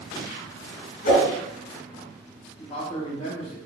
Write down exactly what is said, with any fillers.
The author remembers it.